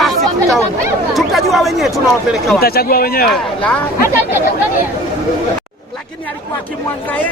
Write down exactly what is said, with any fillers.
Basi tutaona. Tutajua wenyewe tunawapeleka wapi. Mtachagua wenyewe. Lakini alikuwa akimwanza